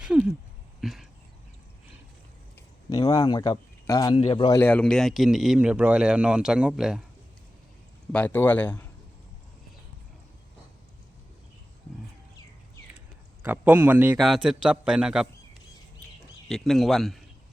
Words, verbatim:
นี่ว่างมากับอาหารเรียบร้อยแล้วลุงเดียให้กินอิ่มเรียบร้อยแล้วนอนสงบเลยบายตัวเลยกับป้มวันนี้ก็เสร็จจับไปนะครับอีกหนึ่งวัน